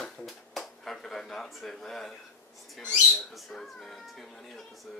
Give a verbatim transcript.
How could I not say that? It's too many episodes, man. Too many episodes.